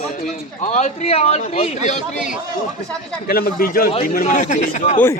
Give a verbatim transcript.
All three, all three. All three, all three. Kailan mag-video? Di mo naman mag-video. Uy!